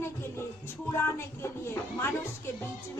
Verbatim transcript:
के लिए, छुड़ाने के लिए मनुष्य के बीच